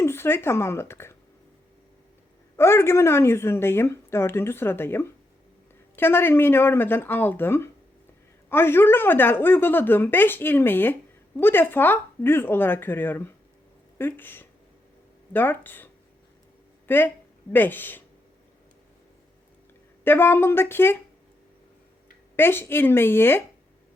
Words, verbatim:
Üçüncü sırayı tamamladık. Örgümün ön yüzündeyim. Dördüncü sıradayım. Kenar ilmeğini örmeden aldım. Ajurlu model uyguladığım beş ilmeği bu defa düz olarak örüyorum. üç, dört ve beş. Devamındaki beş ilmeği